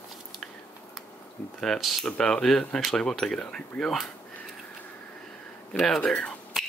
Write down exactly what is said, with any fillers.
That's about it. Actually, I will take it out. Here we go. Get out of there.